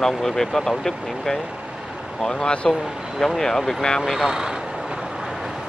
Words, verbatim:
Đồng người Việt có tổ chức những cái hội hoa xuân giống như ở Việt Nam hay không?